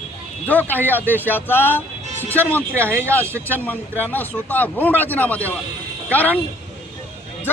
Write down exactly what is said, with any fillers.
जो काही या देशाचा शिक्षण मंत्री आहे, या शिक्षण मंत्र्यांना स्वतःहून राजीनामा द्यावा. कारण